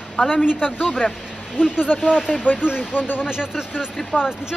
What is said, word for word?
Але мені так добре. Гульку заклала та й байдуженьку, вона зараз трошки розтріпалась. Нічого